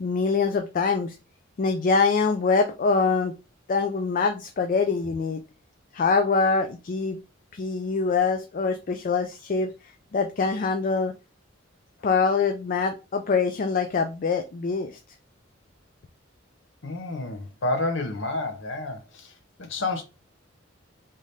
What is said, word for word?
millions of times in a giant web of tangled mad spaghetti. You need hardware, G P Us, or specialized chips that can handle parallel math operation like a be- beast. Hmm, parallel math. Yeah, that sounds